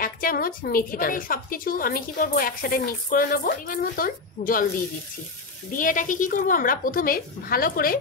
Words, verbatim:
এক চামচ মেথি দানা। এই সবকিছু আমি কি করব একসাথে মিক্স করে নেব। পরিমাণ মতন জল দিয়ে দিচ্ছি। দিয়ে এটাকে কি করব আমরা প্রথমে ভালো করে